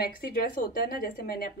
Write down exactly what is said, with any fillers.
maxi dress होता है ना, जैसे मैंने